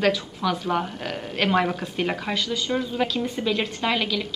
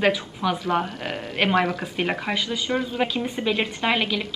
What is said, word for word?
de çok fazla e, M I vakasıyla karşılaşıyoruz ve kimisi belirtilerle gelip